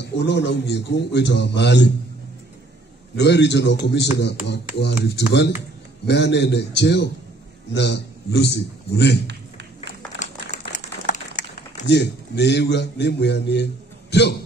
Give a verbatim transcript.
Unaona unyeku weta wa mahali. Niwe regional commissioner wa, wa Rift Valley. Meanene Cheo na Lucy Muleni. Nye, ne iwa, ne muya, ne pyo.